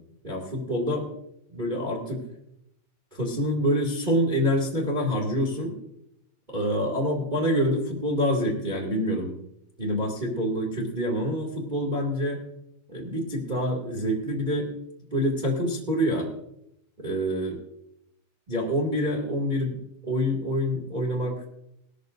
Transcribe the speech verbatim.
Ya futbolda böyle artık kasının böyle son enerjisine kadar harcıyorsun. Ee, ama bana göre de futbol daha zevkli yani bilmiyorum. Yine basketbolda da kötü diyemem ama futbol bence e, bir tık daha zevkli. Bir de böyle takım sporu ya. Ee, ya on bire on bir oyun oyun oynamak